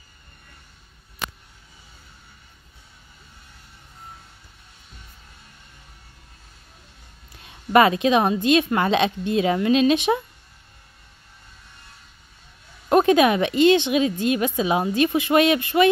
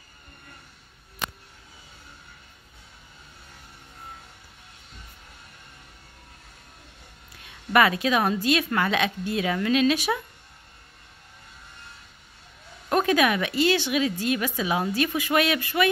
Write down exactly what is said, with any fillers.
بعد كده هنضيف معلقة كبيرة من النشا، وكده ما بقيش غير الدقيق بس اللي هنضيفه شوية بشوية